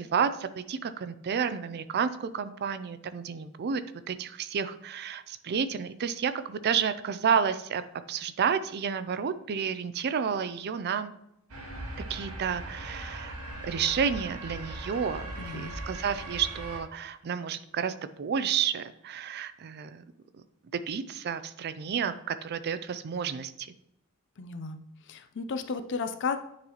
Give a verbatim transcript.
развиваться, пойти как интерн в американскую компанию, там, где не будет вот этих всех сплетен. И то есть я как бы даже отказалась об- обсуждать, и я наоборот переориентировала ее на какие-то решения для нее, сказав ей, что она может гораздо больше э, добиться в стране, которая дает возможности. Поняла. Ну, то, что вот ты раска